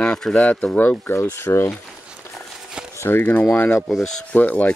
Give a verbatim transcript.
After that, the rope goes through. So you're going to wind up with a split like